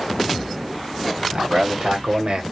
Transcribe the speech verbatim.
I'd rather tackle a net.